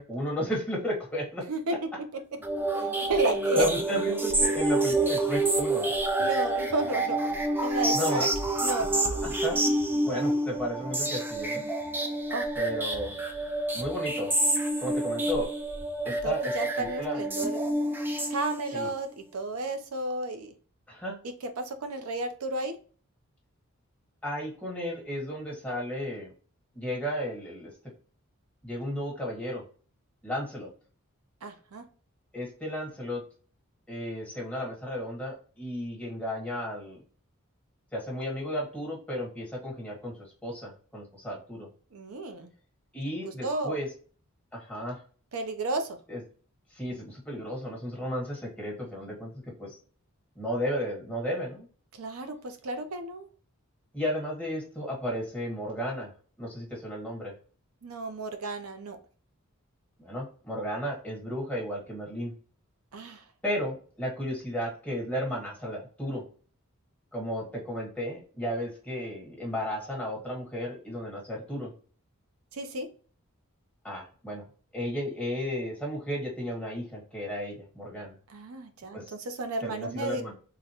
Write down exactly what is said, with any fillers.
uno no sé si lo recuerda. La última vez en la película de Shrek uno. No, no, no. Ajá. Bueno, te parece mucho que sí, ¿no? Pero muy bonito. Como te comento, esta, Entonces ya esta está en el película, esplendor sí. Camelot y todo eso. Y, Ajá. ¿y qué pasó con el rey Arturo ahí? Ahí con él es donde sale, llega el, el, este, llega un nuevo caballero, Lancelot. Ajá. Este Lancelot eh, se une a la mesa redonda y engaña al, se hace muy amigo de Arturo, pero empieza a congeniar con su esposa, con la esposa de Arturo. Mm, Y Gusto después, ajá, peligroso. es, sí, se puso peligroso, ¿no? Es un romance secreto, al final de cuentas, que pues no debe, de- no debe, ¿no? Claro, pues claro que no. Y además de esto aparece Morgana, no sé si te suena el nombre. No, Morgana, no. Bueno, Morgana es bruja igual que Merlín, Ah, pero la curiosidad que es la hermanastra de Arturo. Como te comenté, ya ves que embarazan a otra mujer y donde nace Arturo. sí, sí. Ah, bueno, ella, eh, esa mujer ya tenía una hija que era ella, Morgana. Ah, ya, Pues entonces son termina hermanos siendo la medio. hermana.